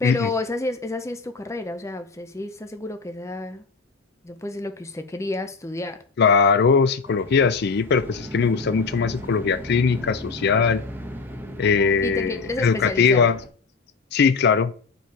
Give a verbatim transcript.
Mm, Pero mm. esa sí es, esa sí es tu carrera, o sea, usted sí está seguro que esa, eso pues es lo que usted quería estudiar. Claro, psicología, sí, pero pues es que me gusta mucho más psicología clínica, social, ¿Y te eh, quieres especializar? educativa. Sí, claro.